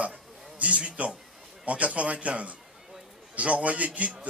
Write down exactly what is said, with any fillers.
dix-huit ans, en quatre-vingt-quinze, Jean Royer quitte